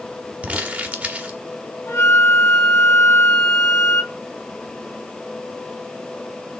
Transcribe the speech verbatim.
(no speech)